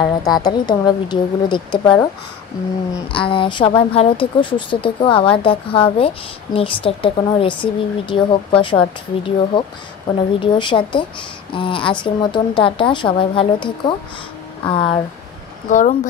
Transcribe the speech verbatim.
আর তাড়াতাড়ি তোমরা ভিডিওগুলো দেখতে পারো। সবাই ভালো থেকো, সুস্থ থেকো। আবার দেখা হবে নেক্সট একটা কোনো রেসিপি ভিডিও হোক বা শর্ট ভিডিও হোক, কোনো ভিডিওর সাথে। আজকের মতন টাটা, সবাই ভালো থেকো। আর গরম